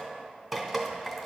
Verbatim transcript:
(no speech)